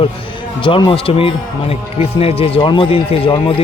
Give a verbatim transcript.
জন্মাষ্টমীর মানে কৃষ্ণের যে জন্মদিন সেই জন্মদিন